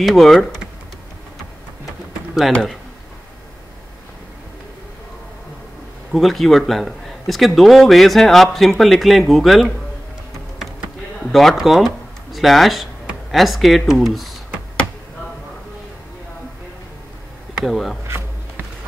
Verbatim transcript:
keyword planner, Google keyword planner. इसके दो veg हैं, आप सिंपल लिख लें Google dot com slash S के टूल्स। क्या हुआ